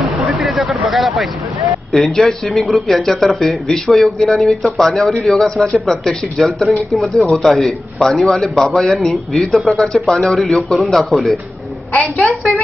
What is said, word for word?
कुठेतरी याच्याकडे बघायला पाहिजे। एन्जॉय स्विमिंग ग्रुप यांच्यातर्फे विश्व योग दिनानिमित्त पाण्यावरील योगासनाचे प्रात्यक्षिक जलतरणीमध्ये होत आहे। पाणीवाले बाबा यांनी विविध प्रकारचे पाण्यावरील योग करून दाखवले। एन्जॉय